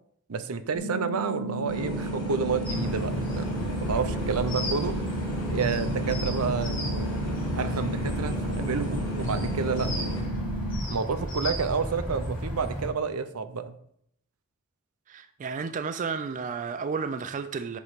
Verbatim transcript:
بس من تاني سنة بقى، واللي هو ايه، بيحتاجوا كودة مواد جديدة بقى، ما تعرفش الكلام ده كله. يا الدكاترة بقى أرخم دكاترة تقابلهم، وبعد كده لأ. الموضوع في الكلية كان أول سنة كان لطيف، بعد كده بدأ يصعب بقى. يعني انت مثلا آه، اول لما دخلت